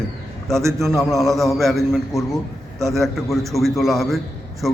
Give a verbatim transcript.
তাদের জন্য আমরা আলাদাভাবে অ্যারেঞ্জমেন্ট করব, তাদের একটা করে ছবি তোলা হবে।